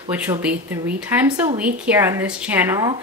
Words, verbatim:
which will be three times a week here on this channel.